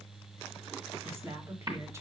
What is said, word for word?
This map appeared